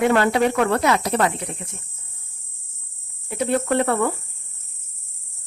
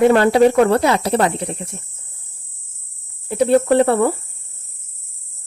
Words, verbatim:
এর মানটা বের করবো, তাই আটটাকে বাদিকে রেখেছি। এটা বিয়োগ করলে পাবো